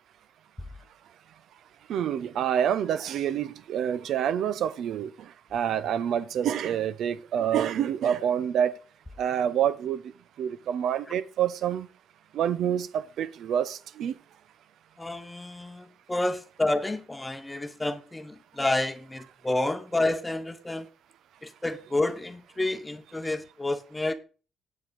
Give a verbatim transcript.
Hmm, I am. That's really uh, generous of you. And I must just uh, take uh, you up on that. Uh, what would you recommend it for someone who's a bit rusty? Um, for a starting point, maybe something like Miss Bourne by Sanderson. It's a good entry into his postmark